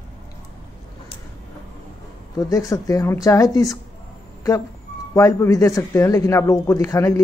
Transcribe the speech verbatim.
तो देख सकते हैं, हम चाहे तो इस कॉइल पर भी दे सकते हैं, लेकिन आप लोगों को दिखाने के लिए